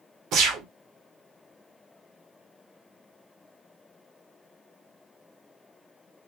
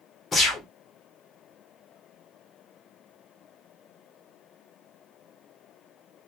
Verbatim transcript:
(no speech)